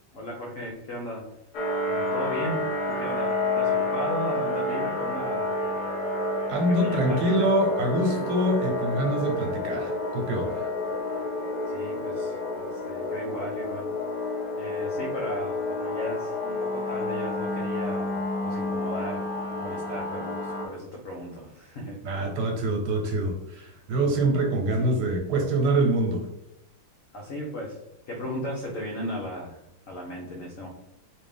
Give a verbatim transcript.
Hola Jorge, ¿qué onda? ¿Todo bien? ¿Qué onda? ¿Estás ocupado? ¿Andas libre por una Ando pequeña plática? tranquilo, a gusto y con ganas de platicar. ¿Tú qué onda? Sí, pues este, yo igual, igual. Eh, sí, para, porque ya es un poco tarde, ya no quería pues incomodar, molestar, pero pues por eso te pregunto. Ah, todo chido, todo chido. Yo siempre con ganas de cuestionar el mundo. Así pues, ¿qué preguntas se te vienen a la, a la mente en este momento?